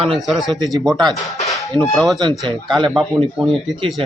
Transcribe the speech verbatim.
આનંદ સરસ્વતીજી બોટાદ એનું પ્રવચન છે. કાલે બાપુની પુણ્યતિથિ છે.